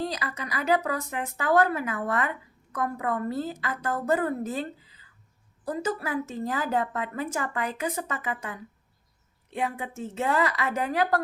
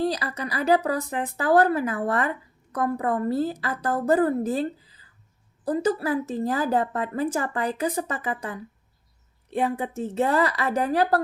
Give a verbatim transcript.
Ini akan ada proses tawar-menawar, kompromi, atau berunding untuk nantinya dapat mencapai kesepakatan. Yang ketiga, adanya peng